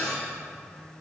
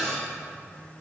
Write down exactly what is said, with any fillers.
(no speech)